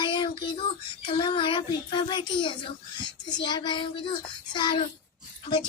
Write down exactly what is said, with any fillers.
એમ કીધું તમે મારા પીઠ પર બેઠી જશો. તો શિયાળભાઈ એમ કીધું સારું. પછી